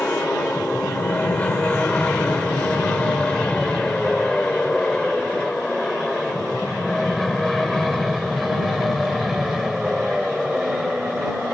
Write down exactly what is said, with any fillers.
(no speech)